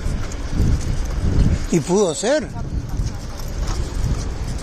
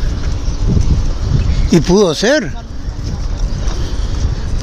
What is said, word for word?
Y pudo ser.